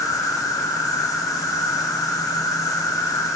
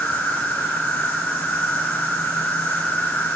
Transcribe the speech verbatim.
(no speech)